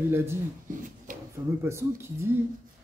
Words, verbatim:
Il a dit, le fameux passouk qui dit